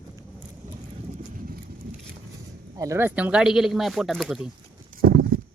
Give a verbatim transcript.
रस्त्यावर गाडी गेली की माझ्या पोटात दुखते.